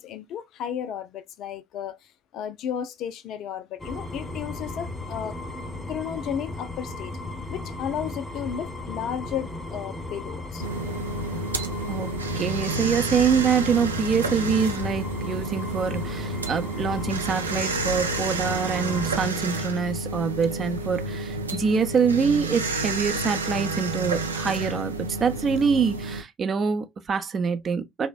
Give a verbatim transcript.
into higher orbits like uh, uh, geostationary orbit. You know, it uses a uh, chronogenic upper stage, which allows it to lift larger uh, payloads. Okay, so you're saying that you know P S L V is like using for uh, launching satellites for polar and sun synchronous orbits, and for G S L V is heavier satellites into higher orbits. That's really you know fascinating. But